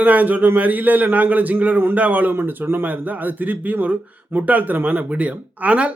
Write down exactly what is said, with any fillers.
நான் சொன்ன மாதிரி இல்லை இல்லை நாங்களும் சிங்களரும் உண்டா வாழ்வோம் என்று சொன்ன மாதிரி இருந்தால் அது திருப்பியும் ஒரு முட்டாள்தனமான விடயம். ஆனால்